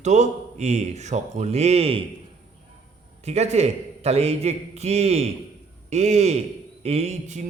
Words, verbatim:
তো এ সকলে, ঠিক আছে। তাহলে এই যে কে, এ, এই চিহ্ন